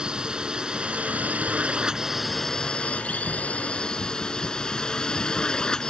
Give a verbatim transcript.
(no speech)